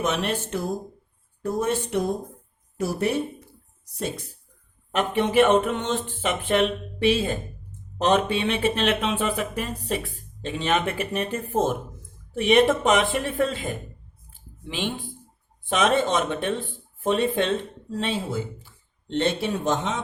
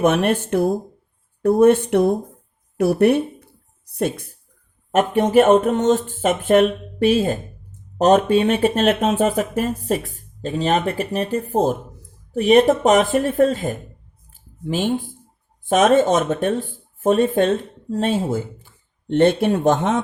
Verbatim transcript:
One S to to S to to P six. अब क्योंकि outer most subshell P है और P में कितने इलेक्ट्रॉन्स आ सकते हैं, सिक्स, लेकिन यहाँ पे कितने थे, फोर, तो ये तो पार्शियली फिल्ड है, मीन्स सारे ऑर्बिटल्स फुली फिल्ड नहीं हुए, लेकिन वहाँ